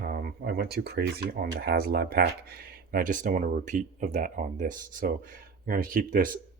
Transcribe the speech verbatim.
Um, I went too crazy on the HasLab pack, and I just don't want a repeat of that on this. So I'm going to keep this